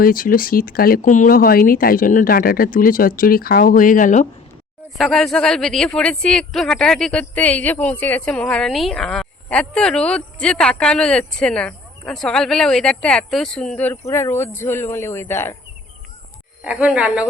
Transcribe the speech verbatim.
হয়েছিল শীতকালে, কুমড়ো হয়নি, তাই জন্য ডাঁটাটা তুলে চচ্চড়ি খাওয়া হয়ে গেল। সকাল সকাল বেরিয়ে পড়েছি একটু হাঁটাহাঁটি করতে। এই যে পৌঁছে গেছে মহারানী। এত রোদ যে তাকানো যাচ্ছে না। সকালবেলা ওয়েদারটা এত সুন্দর, পুরো রোদ ঝলমলে ওয়েদার। এখন রান্না